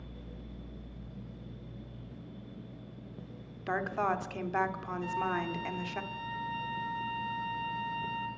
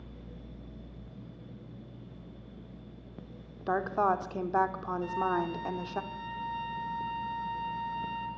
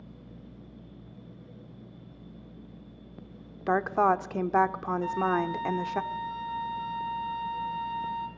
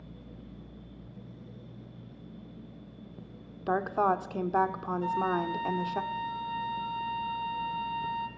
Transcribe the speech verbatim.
Dark thoughts came back upon his mind, and the shadows